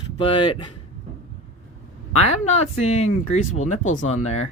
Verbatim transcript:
but I am not seeing greasable nipples on there.